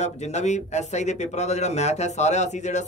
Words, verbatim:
जिन्ना भी S I के पेपरों का जो मैथ है सारा असी जो